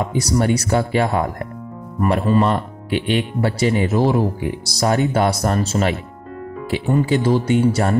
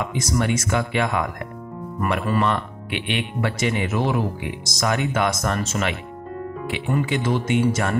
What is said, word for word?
अब इस मरीज का क्या हाल है। मरहुमा के एक बच्चे ने रो रो के सारी दास्तान सुनाई कि उनके दो तीन जान